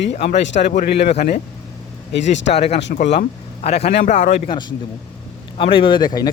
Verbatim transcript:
আমরা স্টারে পরে নিলাম, এখানে এই যে স্টারে কানেকশন করলাম, আর এখানে আমরা আর ওয়াই বি কানেকশন দেবো। আমরা এইভাবে দেখাই না।